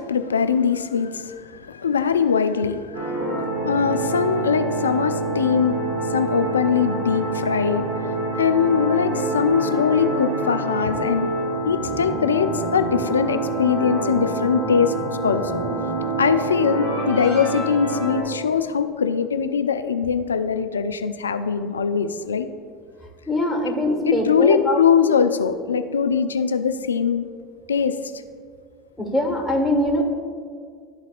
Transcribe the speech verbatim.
preparing these sweets vary widely. Uh, some like some are steamed, some openly deep fried, and like some slowly cooked for hours. And each style creates a different experience and different tastes also. I feel the diversity in sweets shows how creativity the Indian culinary traditions have been always like. Yeah, I mean, It speaking truly about proves also like two regions are the same taste. yeah, I mean, you know,